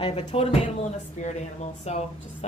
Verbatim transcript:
I have a totem animal and a spirit animal, so just